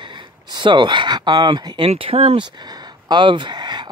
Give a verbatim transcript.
So, um, in terms of